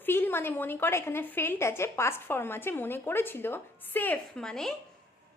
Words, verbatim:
Feel মানে মনে করা, এখানে ফেল্ট আছে, পাস্ট ফর্ম আছে, মনে করেছিল। সেফ মানে